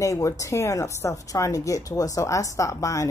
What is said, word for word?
They were tearing up stuff trying to get to us, so I stopped buying it.